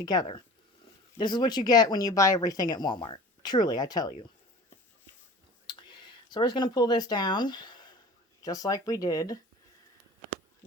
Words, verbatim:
together. This is what you get when you buy everything at Walmart. Truly, I tell you. So we're just going to pull this down, just like we did